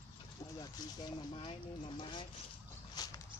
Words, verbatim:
อยากกินแกงหน่อไม้นึ่งหน่อไม้